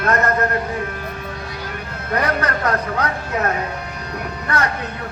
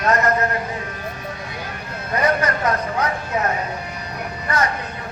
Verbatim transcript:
राजा जनक ने स्वयंवर का सवाल किया है ना कि